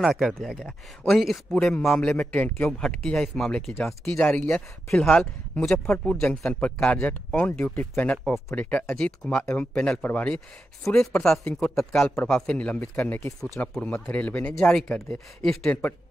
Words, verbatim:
ना कर दिया गया। वहीं इस पूरे मामले में ट्रेन क्यों भटकी है, इस मामले की जांच की जा रही है। फिलहाल मुजफ्फरपुर जंक्शन पर कार्यरत on duty panel operator Ajit Kumar एवं पैनल प्रभारी सुरेश प्रसाद सिंह को तत्काल प्रभाव से निलंबित करने की सूचना पूर्व मध्य रेलवे ने जारी कर दी। इस ट्रेन पर